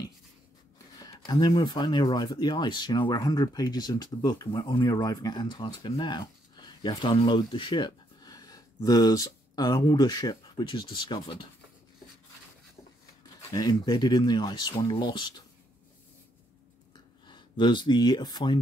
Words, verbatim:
And then we'll finally arrive at the ice. You know, we're one hundred pages into the book and we're only arriving at Antarctica now. You have to unload the ship. There's an older ship which is discovered. Uh, embedded in the ice, one lost. There's the find